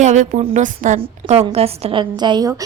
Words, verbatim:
হবে পূর্ণ স্নান, গঙ্গা স্নান, যাই হোক